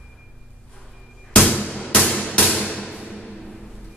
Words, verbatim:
(no speech)